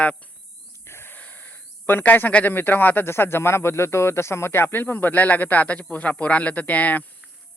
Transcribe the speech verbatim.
पण काय सांगायचं मित्रांनो, आता जसा जमाना बदलतो तसं मग ते आपल्याला पण बदलायला लागतं. आताची पोरा पोरांना तर त्या